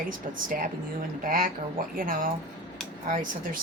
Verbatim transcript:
but stabbing you in the back or what, you know. All right, so there's